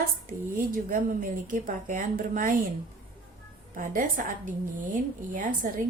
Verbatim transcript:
pasti juga memiliki pakaian bermain. Pada saat dingin, ia sering